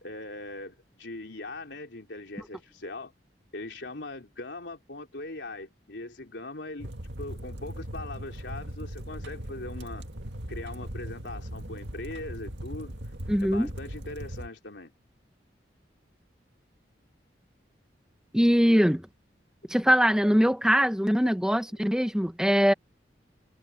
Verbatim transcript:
é, de I A, né, de inteligência artificial, ele chama Gamma ponto A I. E esse Gamma, ele, tipo, com poucas palavras-chave, você consegue fazer uma, criar uma apresentação para uma empresa e tudo. Uhum. É bastante interessante também. E te falar, né, no meu caso, o meu negócio mesmo é